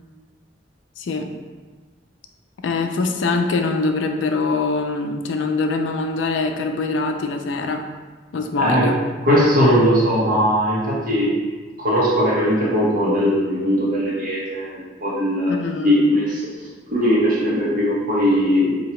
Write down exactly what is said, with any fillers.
Sì. Eh, forse anche non dovrebbero, cioè non dovremmo mangiare carboidrati la sera, o Eh, sbaglio? questo non lo so, ma infatti conosco veramente poco del mondo delle diete, un po' del Mm, mm, mm. fitness, quindi mi piacerebbe prima o poi